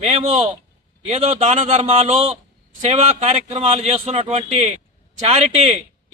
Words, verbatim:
మేము ఏదో దాన ధర్మాలు సేవా కార్యక్రమాలు చేస్తున్నటువంటి చారిటీ